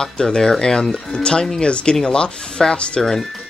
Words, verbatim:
Doctor there, and the timing is getting a lot faster, and